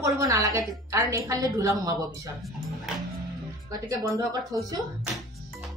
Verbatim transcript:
কৰিব নালাগে কাৰণ এই খালে ধুলা সোমাব পিছত গতিকে বন্ধ কৰি থৈছো